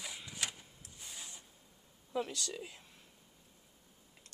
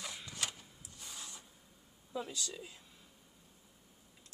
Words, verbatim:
Let me see.